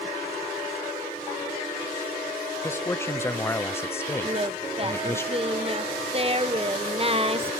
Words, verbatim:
His fortunes are more or less at stake. Look at the peanut, they're really nice.